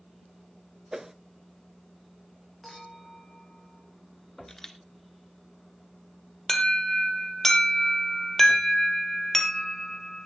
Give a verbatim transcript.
(no speech)